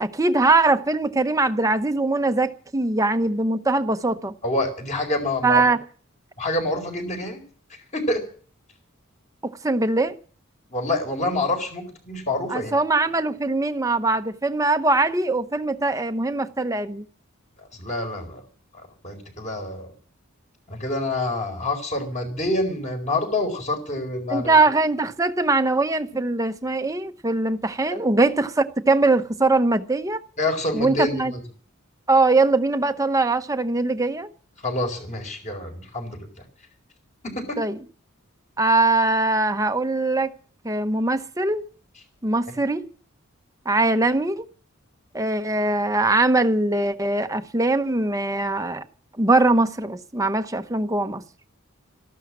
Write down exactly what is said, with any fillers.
اكيد هعرف فيلم كريم عبد العزيز ومنى زكي يعني بمنتهى البساطه. هو دي حاجه ما ما حاجه معروفه جدا يعني. فاقسم بالله. والله والله ما اعرفش، ممكن تكون مش معروفه اصل يعني. هم عملوا فيلمين مع بعض، فيلم ابو علي وفيلم تا... مهمه في تل ابيب. لا لا لا. طيب انت كده، انا كده انا هخسر ماديا النهارده وخسرت انت معنويا. انت خسرت معنويا في ال- اسمها ايه في الامتحان، وجاي تخسر تكمل الخساره الماديه. ايه اخسر وانت ماديا ليه بقى- مثلا؟ اه يلا بينا بقى، طلع العشرة جنيه اللي جايه. خلاص ماشي يلا الحمد لله. طيب. آه هقول لك ممثل مصري عالمي، آه عمل آه افلام آه بره مصر بس ما عملش افلام جوه مصر.